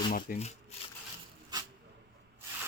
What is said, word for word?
Martin.